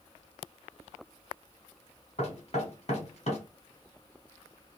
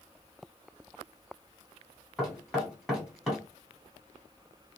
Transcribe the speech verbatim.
(no speech)